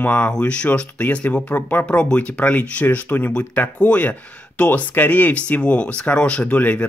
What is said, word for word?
бумагу, еще что-то, если вы попробуете пролить через что-нибудь такое, то, скорее всего, с хорошей долей вероятности,